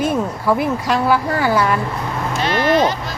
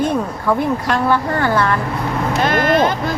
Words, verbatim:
วิ่งเขาวิ่งครั้งละห้าล้านโอ้